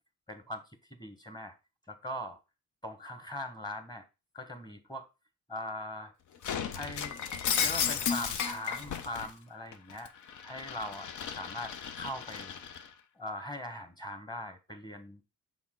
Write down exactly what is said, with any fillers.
เป็นความคิดที่ดีใช่ไหมแล้วก็ตรงข้างๆร้านน่ะก็จะมีพวกให้เรียกว่าเป็นฟาร์มช้างฟาร์มอะไรอย่างเงี้ยให้เราสามารถเข้าไปให้อาหารช้างได้ไปเรียน